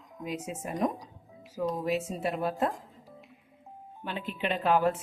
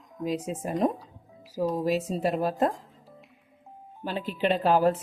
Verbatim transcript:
వేసేసాను. సో వేసిన తర్వాత మనకి ఇక్కడ కావాల్సిన